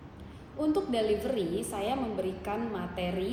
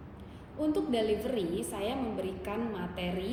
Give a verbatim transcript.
Untuk delivery, saya memberikan materi